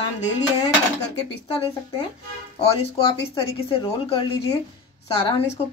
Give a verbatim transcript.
बादाम ले लिए हैं, कट करके पिस्ता ले सकते हैं। और इसको आप इस तरीके से रोल कर लीजिए सारा। हम इसको